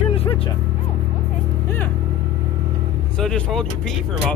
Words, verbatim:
Turn the switch up. Oh, okay. Yeah. So just hold your pee for about